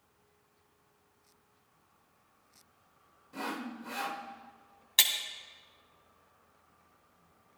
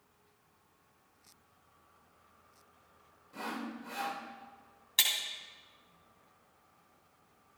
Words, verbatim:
(no speech)